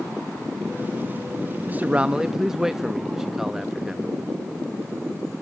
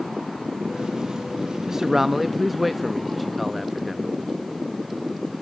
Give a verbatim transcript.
"Mister Romilly, please wait for me," she called after him.